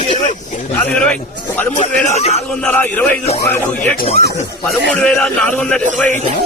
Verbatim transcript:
ఇరవై నాలుగు ఇరవై పదమూడు వేల నాలుగు వందల ఇరవై ఐదు రూపాయలు పదమూడు వేల నాలుగు వందల ఇరవై ఐదు